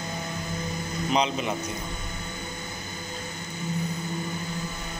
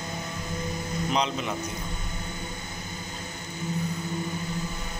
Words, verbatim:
माल बनाते हैं।